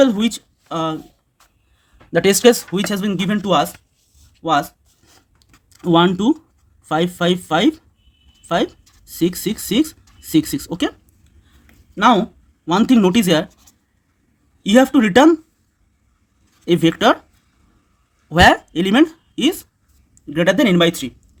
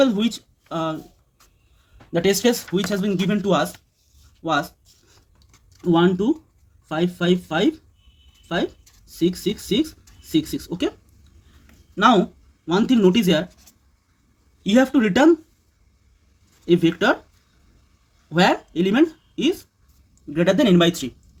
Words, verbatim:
which uh, the test case which has been given to us was one two five five five five six six six six six. Okay, now one thing notice here, you have to return a vector where element is greater than n by three.